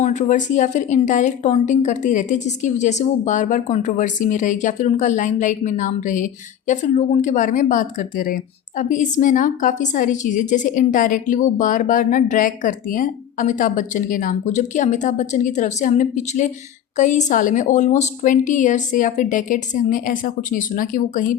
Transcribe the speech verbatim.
Controversy या फिर indirect taunting करती रहती है, जिसकी वजह से वो बार बार कंट्रोवर्सी में रहे या फिर उनका लाइमलाइट में नाम रहे या फिर लोग उनके बारे में बात करते रहे। अभी इसमें ना काफ़ी सारी चीज़ें जैसे इनडायरेक्टली वो बार बार ना ड्रैग करती हैं अमिताभ बच्चन के नाम को, जबकि अमिताभ बच्चन की तरफ से हमने पिछले कई साल में ऑलमोस्ट ट्वेंटी ईयर्स से या फिर डेकेड से हमने ऐसा कुछ नहीं सुना कि वो कहीं